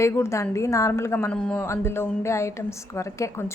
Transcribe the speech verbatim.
వేయకూడదండి. నార్మల్గా మనము అందులో ఉండే ఐటమ్స్ వరకే కొంచెం